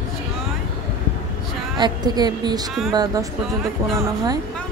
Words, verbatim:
এক থেকে বিশ কিংবা দশ পর্যন্ত কোনানো হয়।